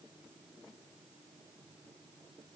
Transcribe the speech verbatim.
(no speech)